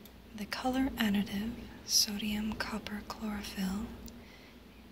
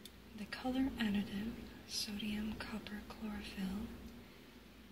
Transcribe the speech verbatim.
The color additive, sodium copper chlorophyll,